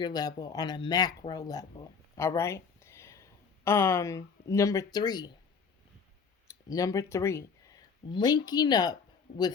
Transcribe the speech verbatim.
level, on a macro level. All right. Um, number three, number three, linking up with